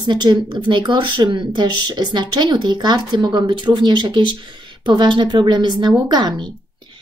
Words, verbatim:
Znaczy w najgorszym też znaczeniu tej karty mogą być również jakieś poważne problemy z nałogami.